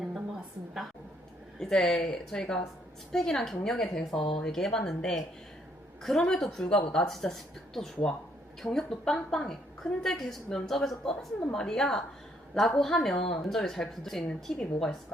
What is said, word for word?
했던 것 같습니다. 이제 저희가 스펙이랑 경력에 대해서 얘기해봤는데 그럼에도 불구하고 나 진짜 스펙도 좋아, 경력도 빵빵해, 근데 계속 면접에서 떨어진단 말이야 라고 하면 면접에 잘 붙을 수 있는 팁이 뭐가 있을까요?